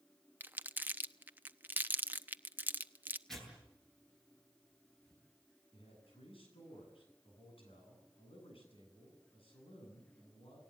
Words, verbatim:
It had three stores, a hotel, a livery stable, a saloon, and a lot